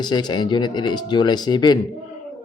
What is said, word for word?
six and unit eight is July seven.